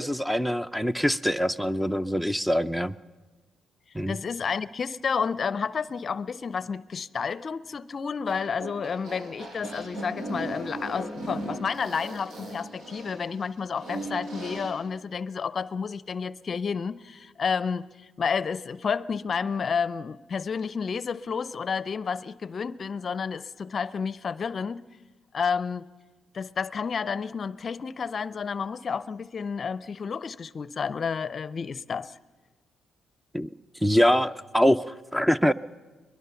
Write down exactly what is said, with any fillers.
Das ist eine eine Kiste erstmal, würde würde ich sagen, ja. Das Mhm. ist eine Kiste und, ähm, hat das nicht auch 'n bisschen was mit Gestaltung zu tun? Weil also, ähm, wenn ich das also, ich sage jetzt mal, ähm, la aus von aus meiner laienhaften Perspektive, wenn ich manchmal so auf Webseiten gehe und mir so denke so: „Oh Gott, wo muss ich denn jetzt hier hin?“ Ähm, weil es folgt nicht meinem, ähm, persönlichen Lesefluss oder dem, was ich gewöhnt bin, sondern ist total für mich verwirrend. Ähm, das das kann ja dann nicht nur 'n Techniker sein, sondern man muss ja auch so 'n bisschen, äh, psychologisch geschult sein oder, äh, wie ist das? Ja, auch.